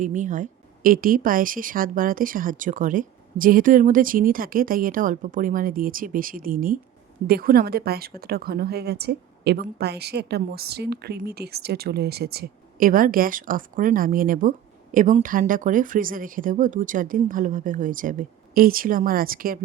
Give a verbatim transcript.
Creamy হয়। এটি পায়েসের স্বাদ বাড়াতে সাহায্য করে। যেহেতু এর মধ্যে চিনি থাকে তাই এটা অল্প পরিমাণে দিয়েছি, বেশি দিইনি। দেখুন আমাদের পায়েস কতটা ঘন হয়ে গেছে এবং পায়েসে একটা মসৃণ ক্রিমি টেক্সচার চলে এসেছে। এবার গ্যাস অফ করে নামিয়ে নেব এবং ঠান্ডা করে ফ্রিজে রেখে দেবো। দু চার দিন ভালোভাবে হয়ে যাবে। এই ছিল আমার আজকের